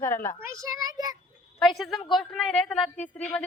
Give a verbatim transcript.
करायला पैशाची गोष्ट नाही रे, तुला तिसरी मध्ये